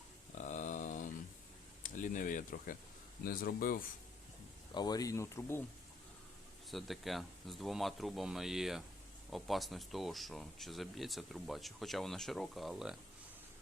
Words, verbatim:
Лінивий я трохи. Не зробив аварійну трубу. Все-таки з двома трубами є опасність того, що чи заб'ється труба, чи, хоча вона широка, але